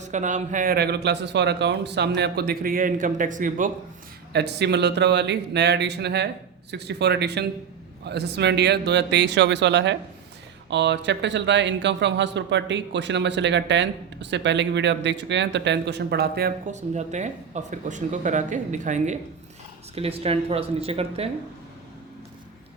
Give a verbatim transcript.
इसका नाम है रेगुलर क्लासेस फॉर अकाउंट। सामने आपको दिख रही है इनकम टैक्स की बुक एच सी मल्होत्रा वाली, नया एडिशन है, sixty four addition, assessment year दो हज़ार तेईस चौबीस वाला है। और चैप्टर चल रहा है income from house property. Question number चलेगा टेंथ। उससे पहले की वीडियो आप देख चुके हैं, तो टेंथ क्वेश्चन पढ़ाते हैं, आपको समझाते हैं और फिर क्वेश्चन को करा के दिखाएंगे। इसके लिए स्टैंड थोड़ा सा नीचे करते हैं।